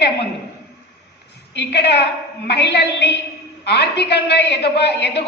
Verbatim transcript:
ముందు ఇక్కడ మహిళల్ని ఆర్థికంగా ఎదుగు ఎదుగు